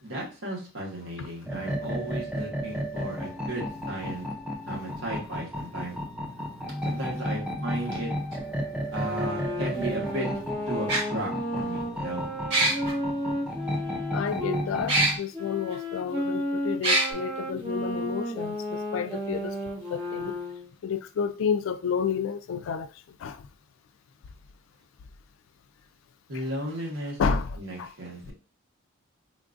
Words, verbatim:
That sounds fascinating. I'm always looking for a good science, um, and sci-fi sometimes. Sometimes I find it uh, can be a bit too abstract for me, you know. I get that. This one was grounded in pretty re- relatable human emotions, despite the futuristic setting. It explored themes of loneliness and connection. Loneliness and connection.